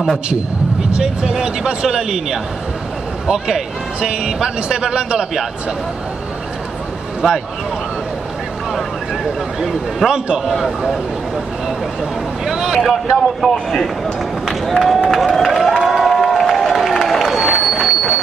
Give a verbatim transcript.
Vincenzo, allora ti passo la linea. Ok, sei, parli, stai parlando alla piazza. Vai. Pronto? Siamo tutti.